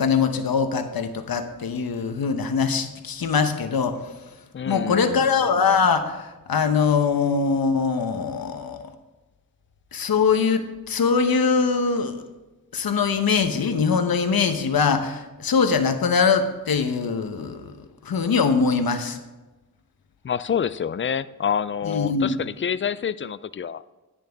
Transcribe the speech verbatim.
金持ちが多かったりとかっていう風な話聞きますけど、うもうこれかん。らはあのーそういうそういうそのイメージ、日本のイメージはそうじゃなくなるっていう風に思います。まあそうですよね。あうの、確かにん、経済成長の時は、